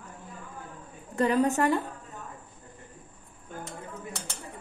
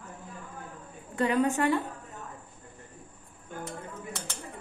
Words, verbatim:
गरम मसाला,